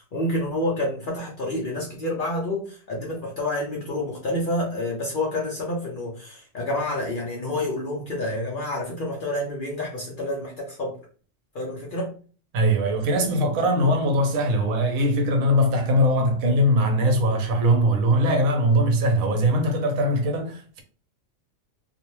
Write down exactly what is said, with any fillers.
وممكن إن هو كان فتح الطريق لناس كتير بعده قدمت محتوى علمي بطرق مختلفة، آه، بس هو كان السبب في إنه يا جماعة لا، يعني إن هو يقول لهم كده يا جماعة على فكرة المحتوى العلمي بينجح بس أنت لازم محتاج صبر. فاهم الفكرة؟ ايوه ايوه، في ناس مفكره ان هو الموضوع سهل. هو ايه الفكره؟ ان انا بفتح كاميرا واقعد اتكلم مع الناس واشرح لهم واقول لهم لا يا جماعه الموضوع مش سهل. هو زي ما انت تقدر تعمل كده